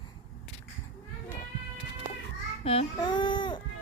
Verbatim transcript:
Hah?